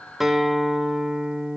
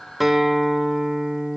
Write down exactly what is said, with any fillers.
(no speech)